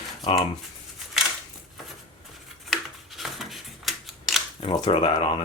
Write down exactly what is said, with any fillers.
Um, and we'll throw that on